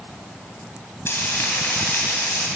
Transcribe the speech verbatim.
(no speech)